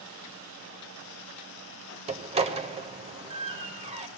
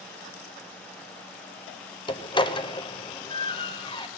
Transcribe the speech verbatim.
(no speech)